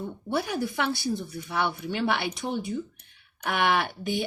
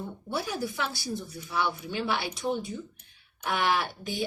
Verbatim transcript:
What are the functions of the valve? Remember I told you uh, they